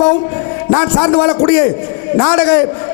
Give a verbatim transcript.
நான் சார்ந்து வாழக்கூடிய நாடக